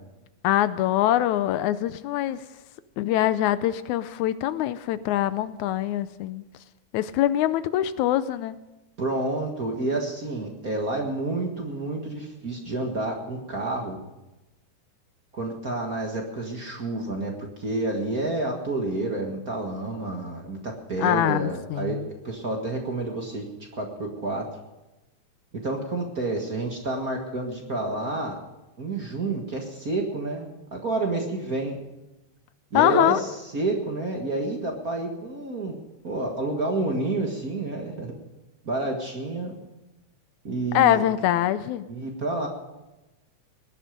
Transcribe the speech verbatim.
Adoro. As últimas viajadas que eu fui também foi pra montanha, assim. Esse clima é muito gostoso, né? Pronto, e assim, é, lá é muito, muito difícil de andar com carro quando tá nas épocas de chuva, né? Porque ali é atoleiro, é muita lama, muita Ah, pedra. Aí sim. o pessoal até recomenda você ir de quatro por quatro. Então o que acontece? A gente está marcando de ir para lá em junho, que é seco, né? Agora, mês que vem. E é, é Aham. seco, né? E aí dá para ir com, pô, alugar um uninho assim, né? Baratinho É e, verdade. e ir para lá.